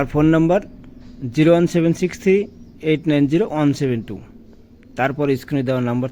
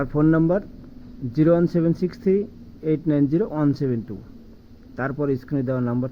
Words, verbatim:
আর phone number zero one seven six three eight nine zero one seven two. তারপর স্ক্রিনে দেওয়া number